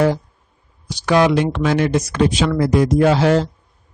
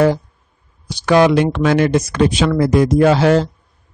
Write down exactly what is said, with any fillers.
उसका लिंक मैंने डिस्क्रिप्शन में दे दिया है।